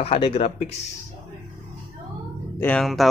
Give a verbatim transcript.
H D Graphics yang tahu